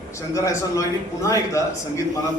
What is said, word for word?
शंकर एहसान लॉयनी पुन्हा एकदा संगीत मनात